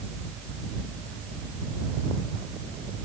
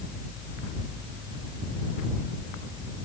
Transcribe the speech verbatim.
(no speech)